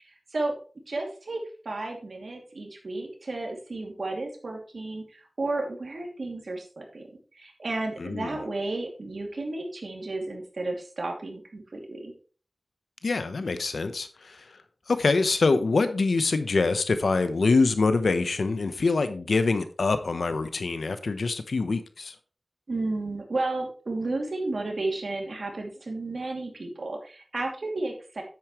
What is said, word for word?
So just take five minutes each week to see what is working or where things are slipping. And that Mm, way you can make changes instead of stopping completely. yeah, that makes sense. Okay, so what do you suggest if I lose motivation and feel like giving up on my routine after just a few weeks? Mm, well, losing motivation happens to many people after the